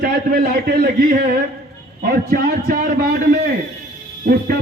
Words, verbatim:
पंचायत में लाइटें लगी है और चार चार वार्ड में उसका